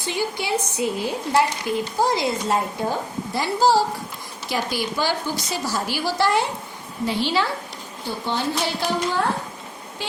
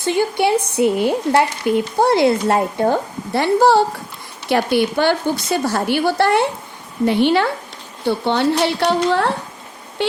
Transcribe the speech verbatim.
So you can say that paper is lighter than book. क्या paper book से भारी होता है? नहीं ना, तो कौन हल्का हुआ?